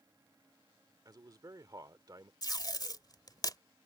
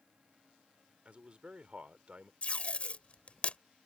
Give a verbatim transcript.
As it was very hot, Diamond...